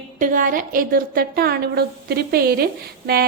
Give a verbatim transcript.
വീട്ടുകാരെ എതിർത്തിട്ടാണ് ഇവിടെ ഒത്തിരി പേര്